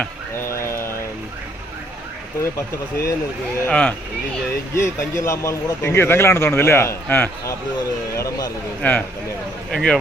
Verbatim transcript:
இப்பவே பச்சை பசேன்னு இருக்கு. நீங்க எங்கேயே தங்கிடலாமான்னு கூட இங்கே தங்கலாம்னு தோணுது இல்லையா? அப்படி ஒரு இடமா இருக்குது. எங்க